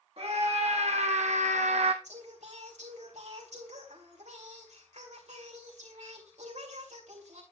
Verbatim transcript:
Jingle bells, jingle bells, jingle all the way. Oh, what fun it is to ride in a one-horse open sleigh.